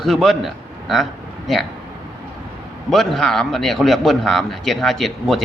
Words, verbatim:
คือเบิ้ลน่ะนะเนี่ยเบิ้ลหามอันนี้เขาเรียกเบิ้ลหามนะเจ็ดห้าเจ็ดงวด